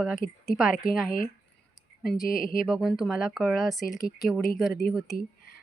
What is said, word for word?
बघा किती पार्किंग आहे, म्हणजे हे बघून तुम्हाला कळलं असेल की केवढी गर्दी होती